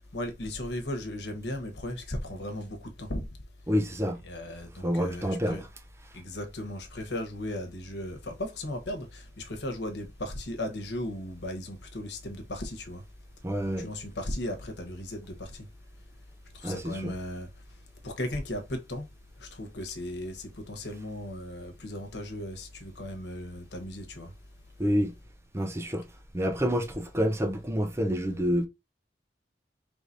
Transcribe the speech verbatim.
Moi, les, les survival, j'aime bien, mais le problème, c'est que ça prend vraiment beaucoup de temps. Oui, c'est ça. Euh, donc, faut avoir euh, du temps à perdre. Préfère, exactement. Je préfère jouer à des jeux... Enfin, pas forcément à perdre, mais je préfère jouer à des, parties, à des jeux où bah, ils ont plutôt le système de partie, tu vois. Ouais, tu ouais. lances une partie et après, tu as le reset de partie. Je trouve ah, ça quand même... Euh, pour quelqu'un qui a peu de temps, je trouve que c'est potentiellement euh, plus avantageux euh, si tu veux quand même euh, t'amuser, tu vois. Oui, oui. Non, c'est sûr. Mais après, moi, je trouve quand même ça beaucoup moins fun, les jeux de...